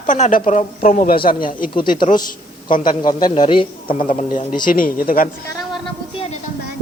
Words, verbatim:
Kapan ada promo bazarnya? Ikuti terus konten-konten dari teman-teman yang di sini gitu kan. Sekarang warna putih ada tambahan.